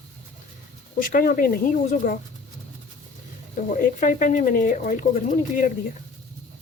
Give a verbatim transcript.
कुछ का यहाँ पे नहीं यूज़ होगा। तो एक फ्राई पैन में मैंने ऑयल को गर्म होने के लिए रख दिया।